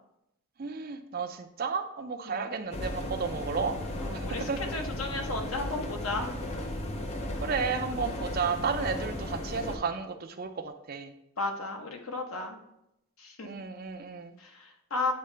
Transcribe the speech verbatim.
나 진짜? 한번 가야겠는데, 밥 얻어 먹으러? 우리 스케줄 조정해서 언제 한번 보자. 그래, 한번 보자. 다른 애들도 같이 해서 가는 것도 좋을 것 같아. 맞아, 우리 그러자. 응, 응, 응. 아,